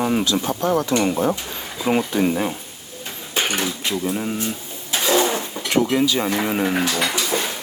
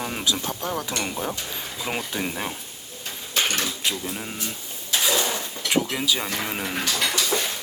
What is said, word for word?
무슨 파파야 같은 건가요? 그런 것도 있네요. 그리고 이쪽에는 조개인지 아니면은 뭐